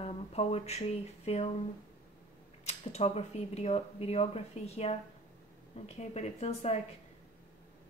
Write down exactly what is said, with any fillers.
um, poetry, film, photography, video, videography here. Okay, but it feels like